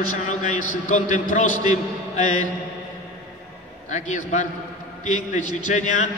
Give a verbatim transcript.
Pierwsza noga jest kątem prostym. Tak jest, bardzo piękne ćwiczenia.